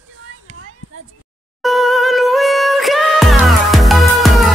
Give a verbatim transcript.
Let's go.